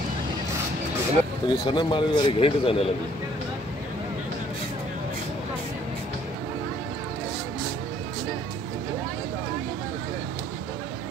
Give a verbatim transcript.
तुम्ही सनम माळवेवारी घरी जाण्याला लागली.